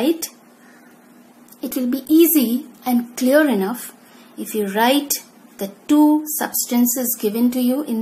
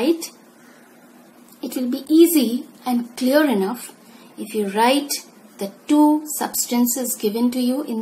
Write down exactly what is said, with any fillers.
Right? It will be easy and clear enough if you write the two substances given to you in